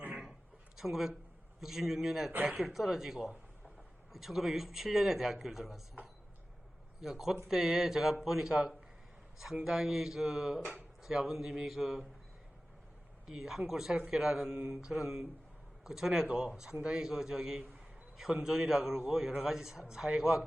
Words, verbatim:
천구백육십육 년에 대학교를 떨어지고 천구백육십칠 년에 대학교를 들어갔어요. 그러니까 그때에 제가 보니까 상당히 그 제 아버님이 그 이 한국을 새롭게라는 그런 그 전에도 상당히 그 저기 현존이라 그러고 여러 가지 사, 사회과학